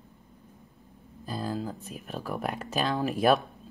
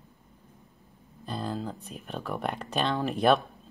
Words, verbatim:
And let's see if it'll go back down. Yep.